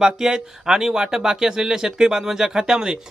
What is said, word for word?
बाकी आहेत आणि वाटप बाकी असलेल्या शेतकरी बांधवांच्या खात्यामध्ये